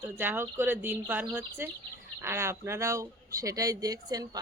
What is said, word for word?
তো যা হোক করে দিন পার হচ্ছে আর আপনারাও সেটাই দেখছেন।